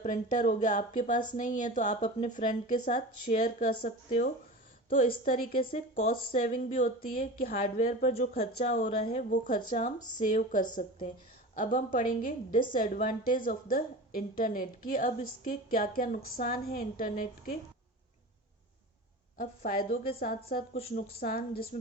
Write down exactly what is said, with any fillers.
Printer हो गया, आपके पास नहीं है तो आप अपने फ्रेंड के साथ शेयर कर सकते हो। तो इस तरीके से कॉस्ट सेविंग भी होती है कि हार्डवेयर पर जो खर्चा हो रहा है वो खर्चा हम सेव कर सकते हैं। अब हम पढ़ेंगे डिसएडवांटेज ऑफ द इंटरनेट कि अब इसके क्या क्या नुकसान हैं इंटरनेट के। अब फायदों के साथ साथ कुछ नुकसान, जिसमें